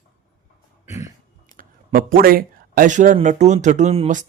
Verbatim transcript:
मग पुढे ऐश्वर्या नटून थटून मस्त